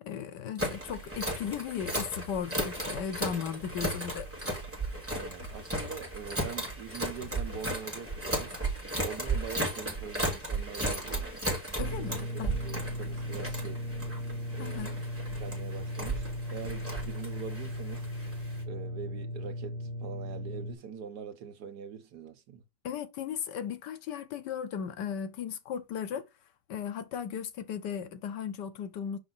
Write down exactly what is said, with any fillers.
çok etkili bir spor canlandı gözümde. Aslında ben İzmir'deyken Bornova'da Bornova'ya bayağı konuşuyorum insanlar var. Öyle mi? Çalmaya başlamış. Eğer birini bulabilirseniz ve bir raket falan ayarlayabilirseniz onlarla tenis oynayabilirsiniz aslında. Evet, tenis birkaç yerde gördüm. Tenis kortları, hatta Göztepe'de daha önce oturduğumuz